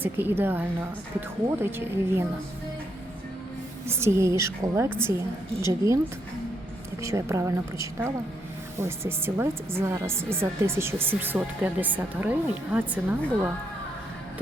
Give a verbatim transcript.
Який ідеально підходить, він з цієї ж колекції Джевінт, якщо я правильно прочитала. Ось цей стілець зараз за тисячу сімсот п'ятдесят гривень, а ціна була